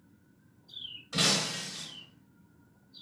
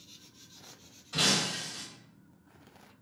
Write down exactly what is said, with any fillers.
(no speech)